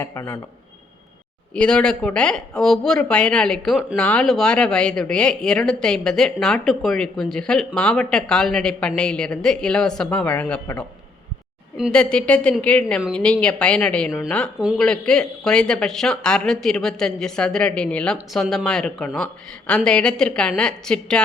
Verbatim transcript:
Share பண்ணணும். இதோட கூட ஒவ்வொரு பயனாளிக்கும் நாலு வார வயதுடைய இருநூற்றி ஐம்பது நாட்டுக்கோழி குஞ்சுகள் மாவட்ட கால்நடை பண்ணையிலிருந்து இலவசமாக வழங்கப்படும். இந்த திட்டத்தின் கீழ் நம்ம நீங்கள் பயனடையணும்னா உங்களுக்கு குறைந்தபட்சம் அறுநூற்றி இருபத்தஞ்சி சதுர அடி நிலம் சொந்தமாக இருக்கணும். அந்த இடத்திற்கான சிட்டா